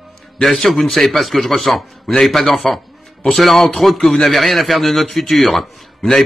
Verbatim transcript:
Bien sûr que vous ne savez pas ce que je ressens. Vous n'avez pas d'enfant. Pour cela, entre autres, que vous n'avez rien à faire de notre futur. Vous n'avez